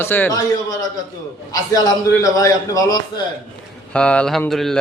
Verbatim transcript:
আছেন ভাই? আছি আলহামদুলিল্লাহ। ভাই আপনি ভালো আছেন? হ্যাঁ আলহামদুলিল্লাহ।